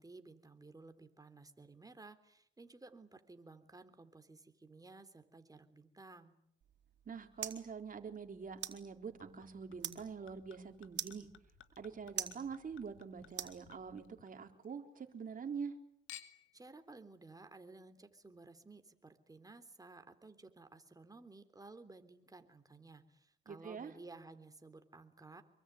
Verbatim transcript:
bintang biru lebih panas dari merah dan juga mempertimbangkan komposisi kimia serta jarak bintang. Nah, kalau misalnya ada media menyebut angka suhu bintang yang luar biasa tinggi nih, ada cara gampang nggak sih buat pembaca yang awam itu kayak aku cek kebenarannya? Cara paling mudah adalah dengan cek sumber resmi seperti NASA atau jurnal astronomi lalu bandingkan angkanya. Gitu Kalau ya? media hanya sebut angka